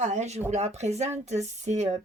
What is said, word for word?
Hein, je vous la présente, c'est